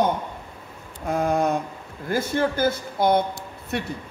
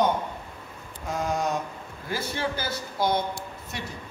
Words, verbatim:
uh, ratio test of C T.